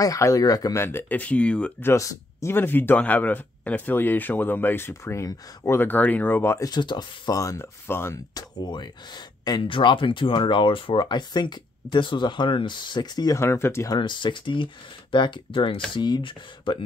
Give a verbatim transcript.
I highly recommend it. If you just, even if you don't have an, an affiliation with Omega Supreme or the Guardian Robot, it's just a fun, fun toy. And dropping two hundred dollars for it, I think this was one hundred sixty, one hundred fifty, one hundred sixty back during Siege, but